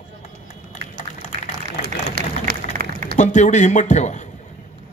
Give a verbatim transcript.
पण तेवढी हिंमत ठेवा.